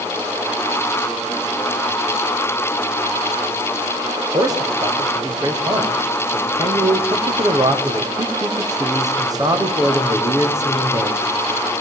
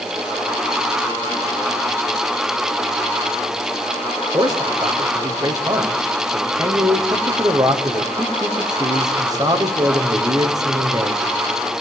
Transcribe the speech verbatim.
First on the dock is Bay Park. A tiny little fifty-foot rock with a cute group of trees and sobbing board in the weird seeming boat.